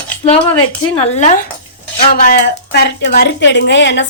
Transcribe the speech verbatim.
ஸ்லோவாக வச்சு நல்லா வறுத்து எடுங்க. ஏன்னா